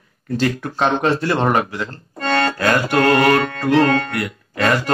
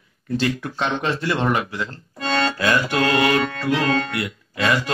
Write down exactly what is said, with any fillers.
কিন্তু একটু কারুকাজ দিলে ভালো লাগবে। দেখেন এত টুক দিয়ে এত